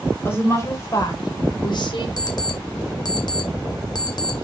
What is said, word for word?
Also mach es wahr. Aussi.